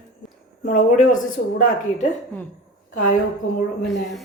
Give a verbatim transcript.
മുളക് പൊടി കുറച്ച് ചൂടാക്കിയിട്ട് കായ ഉപ്പും പിന്നെ